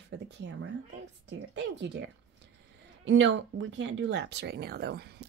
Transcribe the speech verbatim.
for the camera. Thanks, dear. Thank you, dear. No, we can't do laps right now, though.